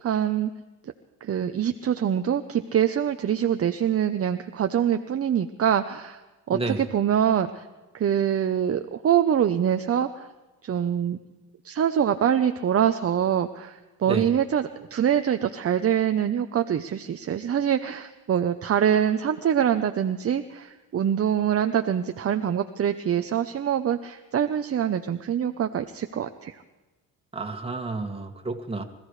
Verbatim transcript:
한 저 그 이십 초 정도 깊게 숨을 들이쉬고 내쉬는 그냥 그 과정일 뿐이니까 어떻게 네. 보면 그 호흡으로 인해서 좀 산소가 빨리 돌아서 머리 네. 회전 두뇌 회전이 더 잘 되는 효과도 있을 수 있어요. 사실 뭐 다른 산책을 한다든지 운동을 한다든지 다른 방법들에 비해서 심호흡은 짧은 시간에 좀 큰 효과가 있을 것 같아요. 아하 그렇구나.